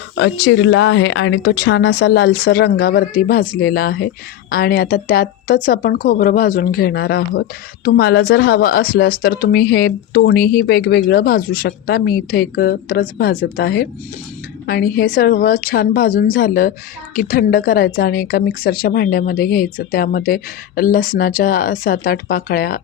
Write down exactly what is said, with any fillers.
चिरला आहे आणि तो छान असा लालसर रंगावरती भाजलेला आहे. आणि आता त्यातच आपण खोबरं भाजून घेणार आहोत. तुम्हाला जर हवं असल्यास तर तुम्ही हे दोन्हीही वेगवेगळं भाजू शकता. मी इथे एकत्रच भाजत आहे. आणि हे सर्व छान भाजून झालं की थंड करायचं आणि एका मिक्सरच्या भांड्यामध्ये घ्यायचं. त्यामध्ये लसणाच्या सात आठ पाकळ्या